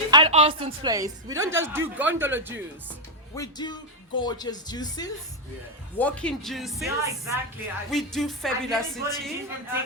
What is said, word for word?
At Austin's place, we don't just do gondola juice. We do gorgeous juices, yeah. walking juices. Yeah, exactly. I, we do fabulousity.